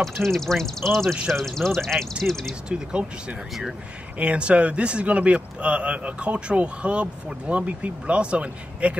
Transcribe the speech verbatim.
opportunity to bring other shows and other activities to the Culture Center here. And so this is going to be a, a, a cultural hub for the Lumbee people, but also an economic